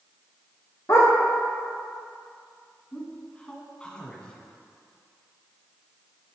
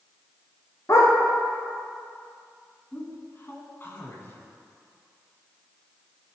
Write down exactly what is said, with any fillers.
How odd of you.